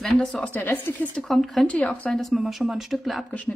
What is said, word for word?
Wenn das so aus der Restekiste kommt, könnte ja auch sein, dass man mal schon mal ein Stückle abgeschnitten